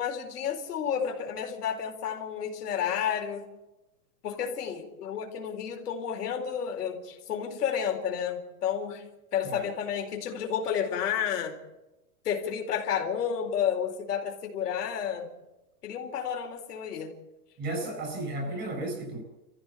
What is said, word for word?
uma ajudinha sua para me ajudar a pensar num itinerário. Porque, assim, eu aqui no Rio estou morrendo, eu sou muito friorenta, né? Então, quero saber também que tipo de roupa levar, se é frio pra caramba, ou se dá para segurar. Queria um panorama seu aí. E essa, assim, é a primeira vez que tu